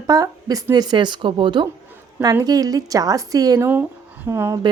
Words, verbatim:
ಸ್ವಲ್ಪ ಬಿಸಿನೀರು ಸೇರಿಸ್ಕೋಬೋದು. ನನಗೆ ಇಲ್ಲಿ ಜಾಸ್ತಿ ಏನು